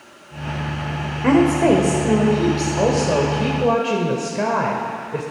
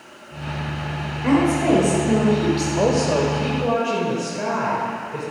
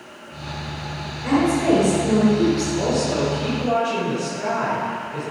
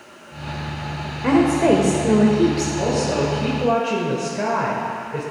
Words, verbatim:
Add space, no heaps. Also, keep watching the sky.